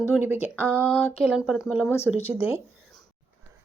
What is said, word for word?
दोन्हीपैकी आ केलं परत मला मसुरीची दे.